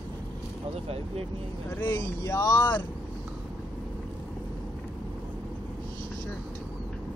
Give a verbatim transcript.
और तो five plate नहीं है। अरे यार